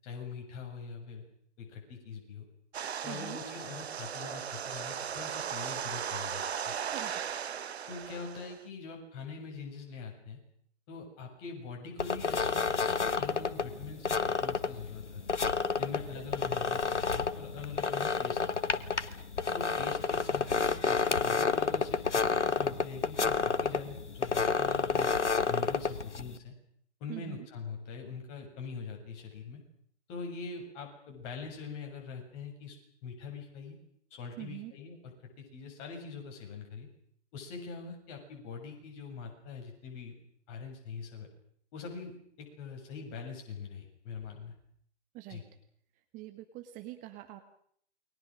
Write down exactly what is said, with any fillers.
चाहे वो मीठा हो या फिर कोई खट्टी चीज़ भी हो। तो अगर वो चीज़ अगर खाते हैं, आप खाते हैं, तो थोड़ा-सा पानी ज़रूर पीना है। तो क्या होता है कि जब आप खाने में चेंजेस ले आते हैं, तो आपके बॉडी को भी आपको विटामिन्स और प्रोटीन्स की ज़रूरत रहती है। जिनमें अलग-अलग मिनरल्स होते हैं और अलग-अलग उनमें टेस्ट होता है। तो टेस्ट के साथ-साथ आपकी बॉडी को अगर सिर्फ क्या होता है कि सिर्फ आपके जो जो बॉडी में जो मिनरल्स और प्रोटीन्स हैं, हुँ, उनमें हुँ। नुकसान होता है, उनका कमी हो जाती है शरीर में। तो ये आप बैलेंस वे में अगर रहते हैं कि स मीठा भी खाइए, सॉल्टी हुँ, भी हुँ। खाइए और खट्टी चीज़ें, सारी चीज़ों का सेवन करिए। उससे क्या होगा कि आपकी बॉडी की जो मात्रा है, जितनी भी आयरन्स हैं, ये सब है, वो सभी एक अ, सही बैलेंस वे में रहेगी, मेरा मानना है। जी। राइट। जी, बिल्कुल सही कहा आप